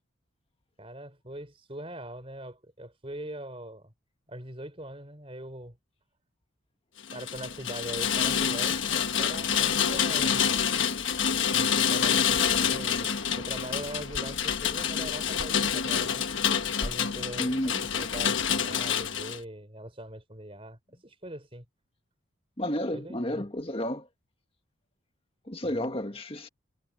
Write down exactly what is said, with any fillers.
Cara, foi surreal, né? Eu, eu fui ó, aos dezoito anos, né? Aí o cara tá na cidade aí, o cara moleque, agora a gente tá na gente, meu trabalho é ajudar as pessoas a melhorar a qualidade de vida dela, né? Ajuda as pessoas a estudar, viver, relacionamento familiar, essas coisas assim. Foi Maneiro, maneiro, doideira. coisa legal. Coisa legal, cara. Difícil.